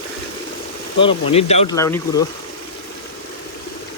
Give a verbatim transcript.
तर पनि डाउट लाग्ने कुरो